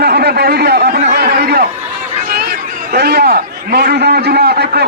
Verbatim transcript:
বহি দিয়ক, আপুনি বহি দিয়ক। এয়া মৰিগাঁও জিলা আটাইতকৈ